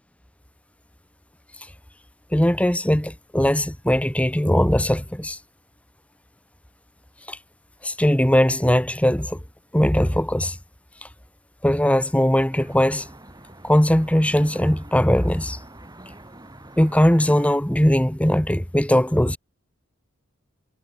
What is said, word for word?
Pilates with less meditative on the surface still demands natural fo- mental focus, whereas movement requires concentrations and awareness. You can't zone out during Pilates without losing.